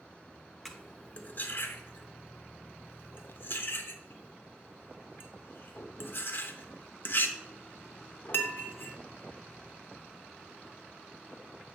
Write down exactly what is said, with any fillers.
(no speech)